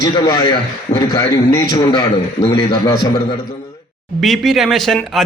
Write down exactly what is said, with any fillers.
ഉചിതമായ ഒരു കാര്യം ഉന്നയിച്ചുകൊണ്ടാണ് നിങ്ങൾ ഈ ധർണാ സമരം നടത്തുന്നത്. B P Rameshan